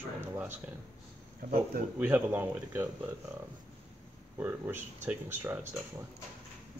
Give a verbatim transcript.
in the last game. How about well, the... We have a long way to go, but um, we're we're taking strides definitely.